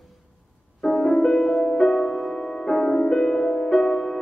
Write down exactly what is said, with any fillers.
(no speech)